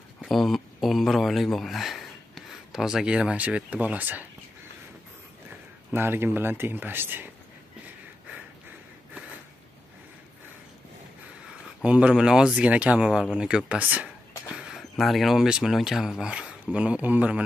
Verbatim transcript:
o'n bir oylik bola. Toza germanshib etdi bolasi. Nargin bilan tengpashdi. o'n bir million ozgina kami bor buni ko'ppasi. Nargin o'n besh million kami bor. Buni o'n bir million